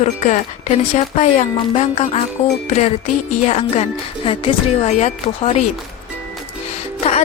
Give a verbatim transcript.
surga, dan siapa yang membangkang aku berarti ia enggan. Hadis riwayat Bukhari.